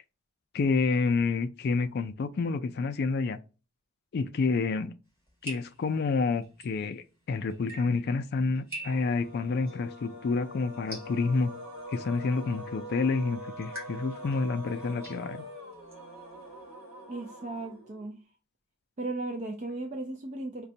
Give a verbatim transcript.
que, que me contó como lo que están haciendo allá y que, que es como que en República Dominicana están eh, adecuando la infraestructura como para el turismo, que están haciendo como que hoteles y no sé qué, que eso es como de la empresa en la que va él. Exacto. Pero la verdad es que a mí me parece súper interesante.